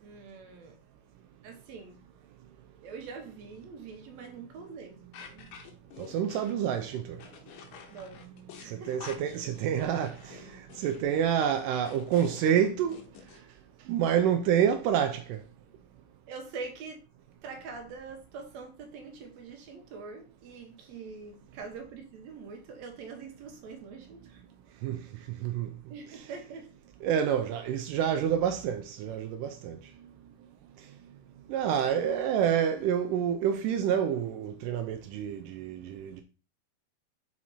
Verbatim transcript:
Hum, assim, eu já vi um vídeo, mas nunca usei. Então você não sabe usar extintor. Não. Você tem, você tem, você tem, a, você tem a, a, o conceito, mas não tem a prática. Eu sei que para cada situação você tem um tipo de extintor e que, caso eu precise muito, eu tenho as instruções no extintor. É, não, já, isso já ajuda bastante, isso já ajuda bastante. Ah, é, eu, eu fiz, né, o treinamento de, de, de